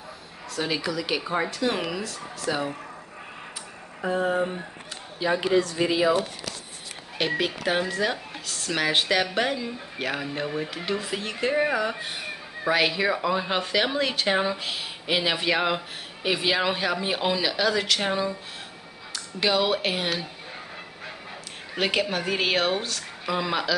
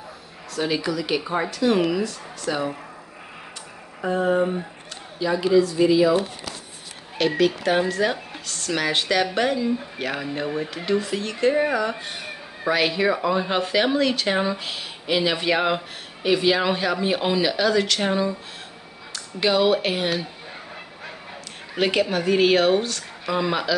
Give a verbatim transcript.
so they could look at cartoons. So um y'all give this video a big thumbs up, smash that button. Y'all know what to do for your girl right here on her family channel. And if y'all if y'all don't help me on the other channel, go and look at my videos on my other